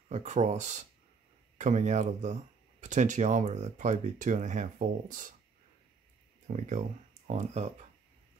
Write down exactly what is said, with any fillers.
across coming out of the potentiometer. That'd probably be two and a half volts. And we go on up.